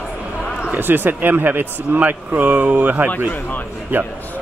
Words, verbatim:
Okay, so you said M HEV, it's micro hybrid. Micro hybrid. Yeah. Yes.